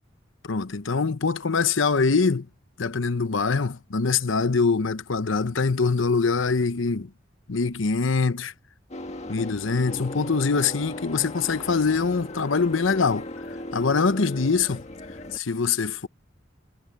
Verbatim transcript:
Pronto, então um ponto comercial aí, dependendo do bairro, na minha cidade o metro quadrado está em torno do aluguel aí que mil e quinhentos, mil e duzentos, um pontozinho assim que você consegue fazer um trabalho bem legal. Agora, antes disso, se você for